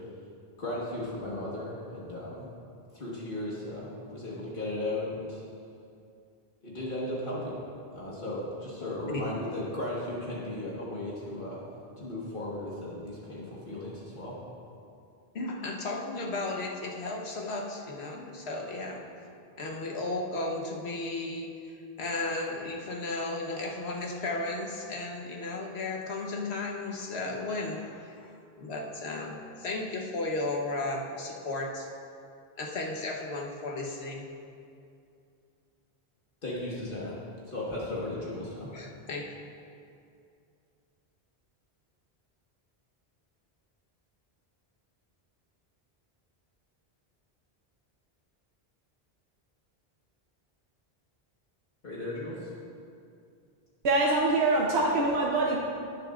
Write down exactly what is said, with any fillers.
gratitude for my mother, and um, through tears uh, was able to get it out, and it did end up helping. Uh, so just a reminder that gratitude can be a, a way to uh, to move forward with uh, these painful feelings as well. Yeah, and talking about it, it helps a lot, you know. So yeah, and we all go to me, and even now, you know, everyone has parents, and you know, there comes a times uh, when. But um, thank you for your um, support, and thanks everyone for listening. Thank you, Susanna. So I'll pass it over to Jules now. Thank you. Are you there, Jules? Guys, I'm here. I'm talking to my buddy.